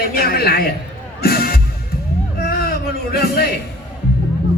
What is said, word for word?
เมียมันหลายอ่ะเออมาดูเรื่องเลย